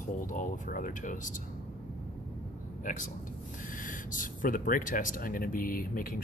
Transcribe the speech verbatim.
hold all of her other toes. Excellent. So for the brake test, I'm going to be making